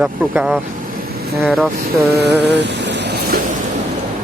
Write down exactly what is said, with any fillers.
Pruka roz,